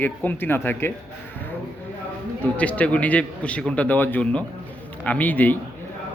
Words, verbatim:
কমতি না থাকে, তো চেষ্টা করি নিজে প্রশিক্ষণটা দেওয়ার জন্য। আমিই দেই,